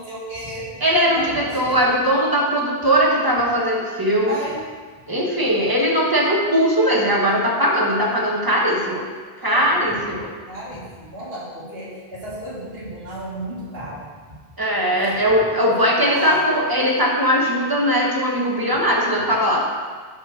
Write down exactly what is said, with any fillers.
Ele era o diretor, era o dono da produtora que estava fazendo o filme. Enfim, ele não teve um curso mesmo, e agora tá pagando, e tá pagando caríssimo. Caríssimo. Caríssimo, não dá, porque essas coisas do tribunal é muito caro. É, é o, é o bom é que ele tá, com, ele tá com a ajuda, né, de um amigo bilionário, senão ele tava lá.